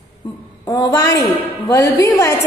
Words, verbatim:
વાણી વલ્લભી વાચક